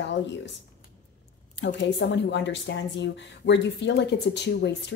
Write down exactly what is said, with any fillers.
values. Okay, someone who understands you, where you feel like it's a two-way street.